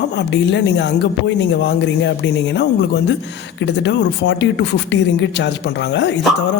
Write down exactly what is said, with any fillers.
அப்படி இல்லை நீங்கள் அங்கே போய் நீங்கள் வாங்குறீங்க அப்படின்னீங்கன்னா உங்களுக்கு வந்து கிட்டத்தட்ட ஒரு forty to fifty ringgit charge பண்ணுறாங்க. இது தவிர